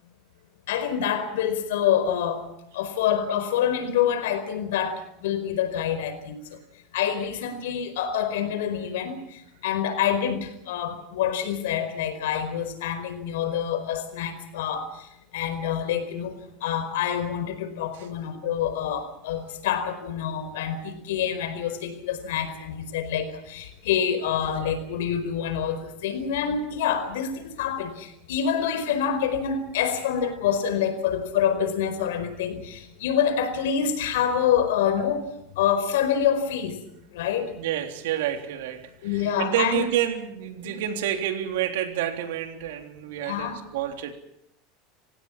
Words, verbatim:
I think that builds the uh, uh, for uh, for an introvert. I think that will be the guide. I think so. I recently uh, attended an event, and I did uh, what she said. Like I was standing near the uh, snacks bar, and uh, like you know, uh, I wanted to talk to one of the uh, uh, startup owner, and he came and he was taking the snacks, and he said like, "Hey, uh, like what do you do?" and all those things. And yeah, these things happen even though if you're not getting an S from that person, like for the for a business or anything, you will at least have a uh, no a familiar face, right? Yes, you're right. You're right. And Yeah, then you and can you can say, "Okay, we met at that event and we had a uh, small chat."